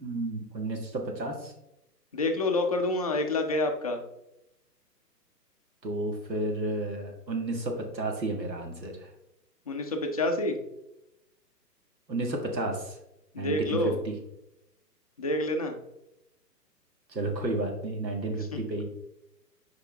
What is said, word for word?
उन्नीस सौ पचास। देख लो, लॉक कर दूंगा, एक लाख गया आपका। तो फिर उन्नीस सौ पचास ही है मेरा आंसर। उन्नीस सौ पिचासी। उन्नीस सौ पचास। देख लो, नाइनटीन फिफ्टी। देख लेना। चलो कोई बात नहीं, नाइनटीन फिफ्टी पे ही।